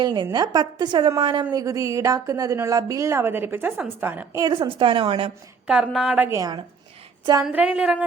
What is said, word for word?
നിന്ന് പത്ത് ശതമാനം നികുതി ഈടാക്കുന്നതിനുള്ള ബിൽ അവതരിപ്പിച്ച സംസ്ഥാനം ഏത് സംസ്ഥാനമാണ്? കർണാടകയാണ്. ചന്ദ്രനിലിറങ്ങുന്ന